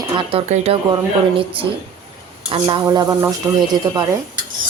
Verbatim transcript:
আর তরকারিটাও গরম করে নিচ্ছি, আর না হলে আবার নষ্ট হয়ে যেতে পারে।